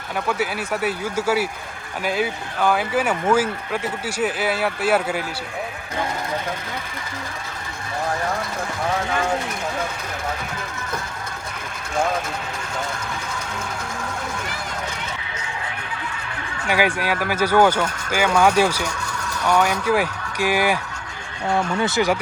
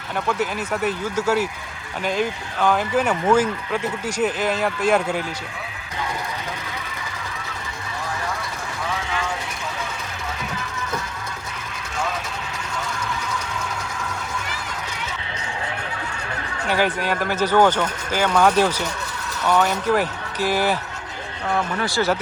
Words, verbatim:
અને પોતે એની સાથે યુદ્ધ કરી અને એવી એમ કહેવાય ને મૂવિંગ પ્રતિકૃતિ છે એ અહીંયા તૈયાર કરેલી છે. અને ગાઈસ અહીંયા તમે જે જુઓ છો તો એ મહાદેવ છે. એમ કહેવાય કે મનુષ્ય જાતિ